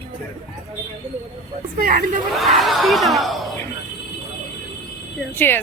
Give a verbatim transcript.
Cheers.